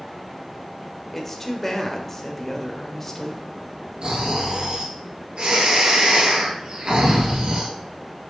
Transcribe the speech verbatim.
It's too bad, said the other earnestly.